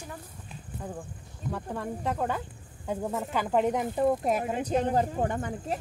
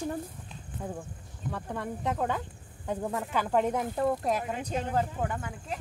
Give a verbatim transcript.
అదిగో మొత్తం అంతా కూడా అదిగో మనకు కనపడేదంతా ఒక ఎకరం చేను వరకు కూడా మనకి